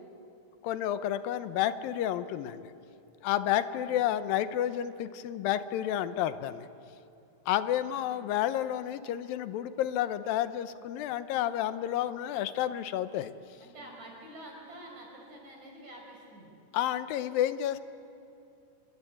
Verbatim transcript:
కొన్ని ఒక రకమైన బ్యాక్టీరియా ఉంటుందండి. ఆ బ్యాక్టీరియా నైట్రోజన్ ఫిక్సింగ్ బ్యాక్టీరియా అంటారు దాన్ని. అవేమో వేళ్లలోని చిన్న చిన్న బుడిపిల్లలాగా తయారు చేసుకుని అంటే అవి అందులో ఎస్టాబ్లిష్ అవుతాయి. అంటే ఇవేం చేస్తాయి